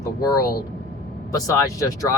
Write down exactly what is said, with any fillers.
the world besides just driving.